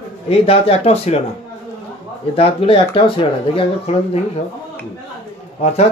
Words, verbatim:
এই দাঁত একটাও ছিল না, এই দাঁতগুলো একটাও ছিল না। দেখি আগে খোলন দেখি সব, অর্থাৎ